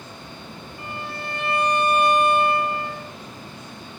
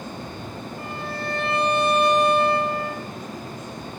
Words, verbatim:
(no speech)